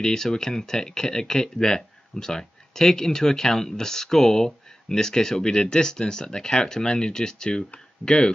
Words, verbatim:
D, so we can take there. I'm sorry. Take into account the score. In this case, it will be the distance that the character manages to go